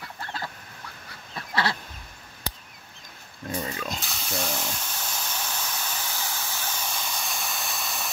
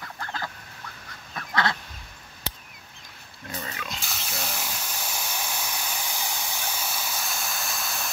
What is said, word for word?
There we go. So